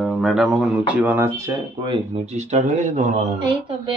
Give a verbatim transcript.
Madam এখন লুচি বানাচ্ছে। কই লুচি স্টার্ট হয়ে গেছে তোমার বানানো? এই তবে